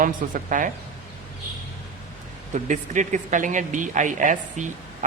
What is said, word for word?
Forms हो सकता है। तो डिस्क्रीट की स्पेलिंग है डी आई एस सी